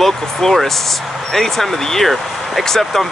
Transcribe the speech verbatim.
local florists any time of the year, except on